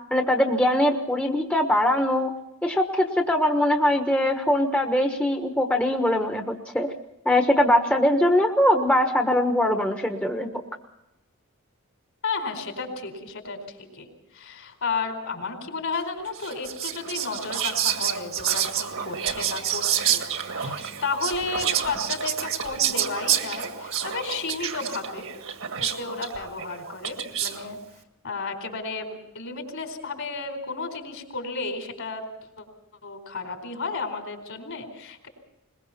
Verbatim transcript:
মানে তাদের জ্ঞানের পরিধিটা বাড়ানো, এসব ক্ষেত্রে তো আমার মনে হয় যে ফোনটা বেশি উপকারী বলে মনে হচ্ছে। আহ, সেটা বাচ্চাদের জন্য হোক বা সাধারণ বড় মানুষের জন্য হোক। হ্যাঁ হ্যাঁ, সেটা ঠিকই, সেটা ঠিকই। আর আমার কি মনে হয় জানো তো, একটু যদি নজর রাখা হয় যে ওরা কি করছে না করছে, তাহলে বাচ্চাদেরকে ফোন দেওয়াই যায়, তবে সীমিতভাবে যাতে ওরা ব্যবহার করে। মানে আহ, একেবারে লিমিটলেস ভাবে কোনো জিনিস করলেই সেটা তো খারাপই হয় আমাদের জন্যে।